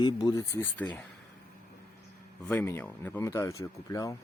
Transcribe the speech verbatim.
І буде цвісти. Виміняв. Не пам'ятаю, чи я купляв.